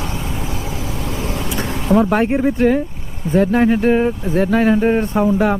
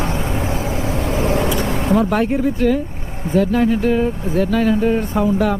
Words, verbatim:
আমার বাইকের ভিতরে Z nine hundred Z nine hundred এর সাউন্ডটা